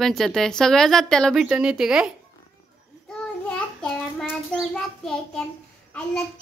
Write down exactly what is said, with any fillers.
पंचायत आहे सगळ्या जात्याला भेटून येते काय